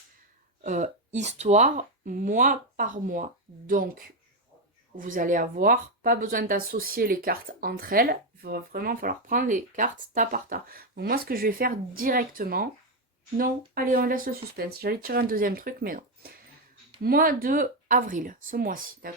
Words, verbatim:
euh, histoire mois par mois. Donc, vous allez avoir pas besoin d'associer les cartes entre elles. Il va vraiment falloir prendre les cartes tas par tas. Donc, moi, ce que je vais faire directement... Non, allez, on laisse le suspense. J'allais tirer un deuxième truc, mais non. Mois de avril, ce mois-ci, d'accord?